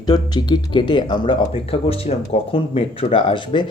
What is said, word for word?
মেট্রোর টিকিট কেটে আমরা অপেক্ষা করছিলাম কখন মেট্রোটা আসবে